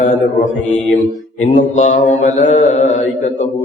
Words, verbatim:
الرحيم إن الله وملائكته